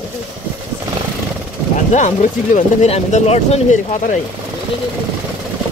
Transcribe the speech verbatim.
भन्छ हाम्रो चिप्ले भन्दा फेरि हामी त लड्छौँ नि फेरि खतरा